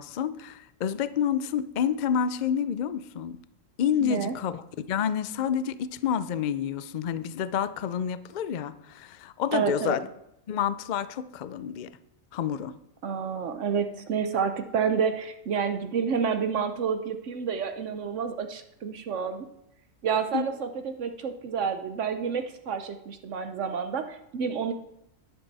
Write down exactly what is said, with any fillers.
mantısın. Özbek mantısının en temel şeyi ne biliyor musun? İncecik Ne? kab yani sadece iç malzemeyi yiyorsun. Hani bizde daha kalın yapılır ya. O da diyor Evet, evet. zaten mantılar çok kalın diye hamuru. Aa, evet, neyse artık ben de yani gideyim hemen bir mantı alıp yapayım da ya inanılmaz acıktım şu an. Ya seninle sohbet etmek çok güzeldi. Ben yemek sipariş etmiştim aynı zamanda. Gideyim onu